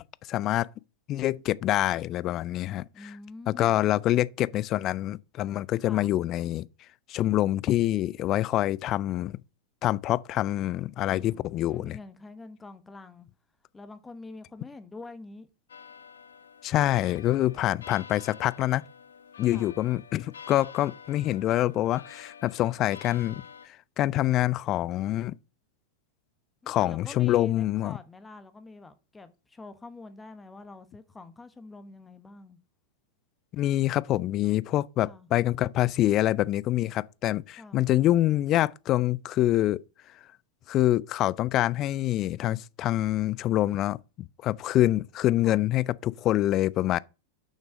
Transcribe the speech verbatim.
สามารถเรียกเก็บได้อะไรประมาณนี้ฮะอืแล้วก็เรามก็เรียกเก็บในส่วนนั้นแล้วมันก็จะค่ะมาอยู่ในชมรมที่ไว้คอยทำทำพร็อพทำอะไรที่ผมอยู่เนี่ย เหมือนคล้ายเงินกองกลางแล้วบางคนมีมีคนไม่เห็นด้วยอย่างนี้ใช่ก็คือผ่านผ่านไปสักพักแล้วนะอค่ะยู่ๆก็ก็ก็ไม่เห็นด้วยแล้วเพราะว่าแบบสงสัยการการทำงานของของแต่เราก็มีชมรมเรคคอร์ดไหมล่ะเราก็มีแบบเก็บโชว์ข้อมูลได้ไหมว่าเราซื้อของเข้าชมรมยังไงบ้างมีครับผมมีพวกแบบค่ะใบกำกับภาษีอะไรแบบนี้ก็มีครับแต่ค่ะมันจะยุ่งยากตรงคือคือเขาต้องการให้ทางทางชมรมเนาะแบบคืนคืนเงินให้ค่ะกับทุกคนเลยประมาณ